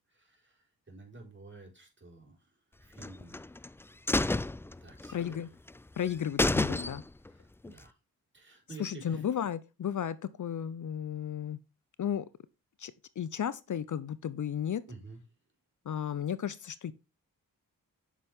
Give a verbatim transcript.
Иногда бывает, что фильм так себе. Проигры проигрывает какой-то, да? Да. Ну, если Слушайте, ну бывает, бывает такое, м, ну, ч и часто, и как будто бы и нет. Мгм. А, мне кажется, что